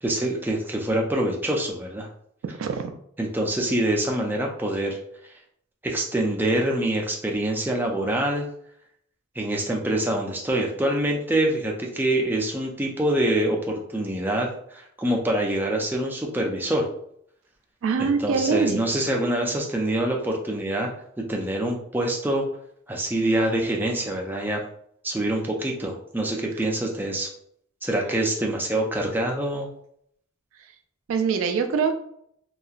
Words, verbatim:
que, se, que, que fuera provechoso, ¿verdad? Entonces, y de esa manera poder extender mi experiencia laboral en esta empresa donde estoy actualmente. Fíjate que es un tipo de oportunidad como para llegar a ser un supervisor. Ah, Entonces, no sé si alguna vez has tenido la oportunidad de tener un puesto así ya de gerencia, ¿verdad? Ya subir un poquito. No sé qué piensas de eso. ¿Será que es demasiado cargado? Pues mira, yo creo